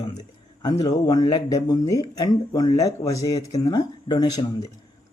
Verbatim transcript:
ఉంది. అందులో వన్ ల్యాక్ డెబ్ ఉంది అండ్ వన్ ల్యాక్ వజేయత్ కిందన డొనేషన్ ఉంది.